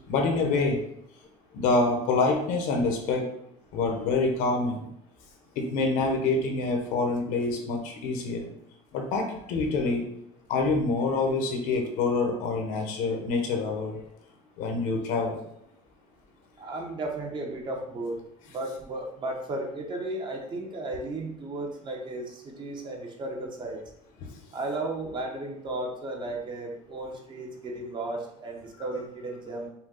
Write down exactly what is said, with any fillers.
But in a way, the politeness and respect were very calming. It made navigating a foreign place much easier. But back to Italy, are you more of a city explorer or a nature, nature lover when you travel? I'm definitely a bit of both, but but but for Italy, I think I lean towards like a cities and historical sites. I love wandering thoughts uh, like uh, old streets, getting lost, and discovering hidden gems.